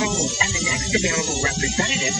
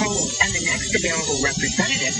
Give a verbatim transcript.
hold, and the next available representative